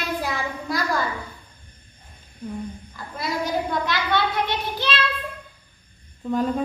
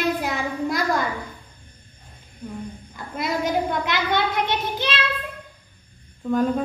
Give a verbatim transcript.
আৰু ঘুমাব আৰু আপোনালোকে পকা ঘৰ থাকে ঠিকে আছে তোমালোকৰ